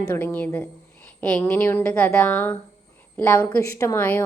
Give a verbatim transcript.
തുടങ്ങിയത്. എങ്ങനെയുണ്ട് കഥ? എല്ലാവർക്കും ഇഷ്ടമായോ?